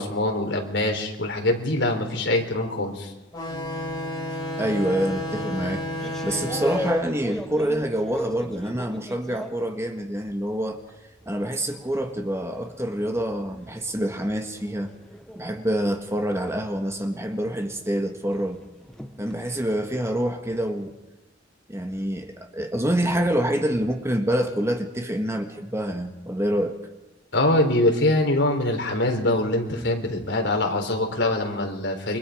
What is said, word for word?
العثمان والقماش والحاجات دي لا مفيش اي اهتمام خالص. ايوه ايوه، أنا متفق معاك. بس بصراحه يعني الكوره ليها جوها برضه، يعني انا مشجع كوره جامد، يعني اللي هو انا بحس الكوره بتبقى اكتر رياضه، بحس بالحماس فيها. بحب اتفرج على القهوه مثلا، بحب اروح الاستاد اتفرج، فاهم؟ بحس بيبقى فيها روح كده و... يعني اظن دي الحاجه الوحيده اللي ممكن البلد كلها تتفق انها بتحبها، يعني ولا ايه رايك؟ اه بيبقى فيها يعني نوع من الحماس بقى، واللي انت فاهم بتبقى قاعد على اعصابك لا لما الفريق